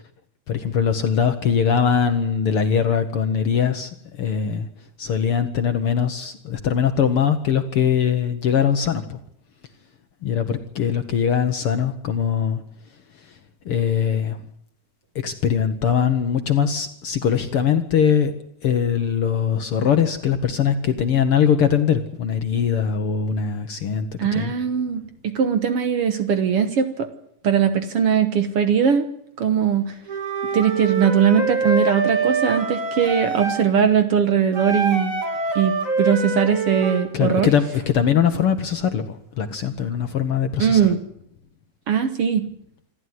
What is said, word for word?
Por ejemplo, los soldados que llegaban de la guerra con heridas eh, solían tener menos, estar menos traumados que los que llegaron sanos, po. Y era porque los que llegaban sanos como eh, experimentaban mucho más psicológicamente eh, los horrores que las personas que tenían algo que atender, una herida o un accidente, ¿cachai? Ah, es como un tema ahí de supervivencia pa- para la persona que fue herida, como tienes que naturalmente atender a otra cosa antes que observar a tu alrededor y, y procesar ese Claro, es que, horror. tam- es que también es una forma de procesarlo, po. La acción también es una forma de procesar. Mm. Ah, sí.